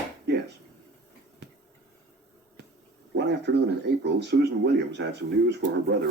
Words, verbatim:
Yes. One afternoon in April, Susan Williams had some news for her brother.